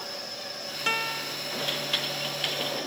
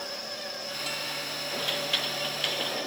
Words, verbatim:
(no speech)